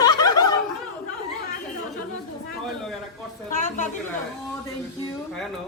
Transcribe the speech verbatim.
Oh, thank you.